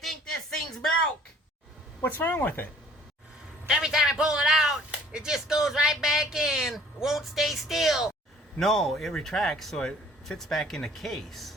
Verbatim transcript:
think this thing's broke. What's wrong with it? Every time I pull it out, it just goes right back in. It won't stay still. No, it retracts so it fits back in the case.